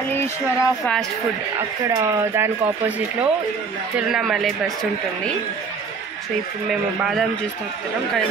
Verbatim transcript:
Kaleshwara fast food అక్కడ దానికి ఆపోజిట్లో తిరువణామలై బస్ ఉంటుంది. సో ఇప్పుడు మేము బాదాం జ్యూస్ తాగుతున్నాం. కానీ